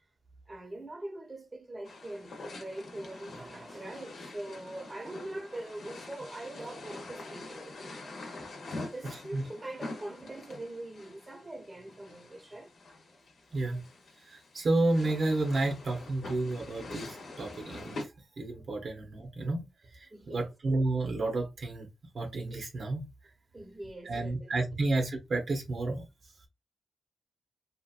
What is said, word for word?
I am not able to speak like him very fluently, right? So I would not. Uh, so I would often speak. So this is the kind of confidence level we somewhere gain from Mukesh, right? Yeah. So, Megha, it was nice talking to you about this topic. English. It is important or not, you know. Got Yes, to know a lot of things about English now, yes, and I definitely. think I should practice more